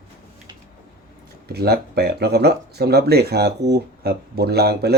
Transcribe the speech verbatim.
เป็นหลักแปดเนาะครับเนาะสำหรับเลขหาคู่ครับบนรางไปเลย